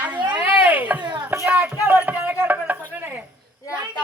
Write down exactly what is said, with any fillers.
ஏய், என் அக்கா ஒரு ஜனகர் பேர் சொன்னனே.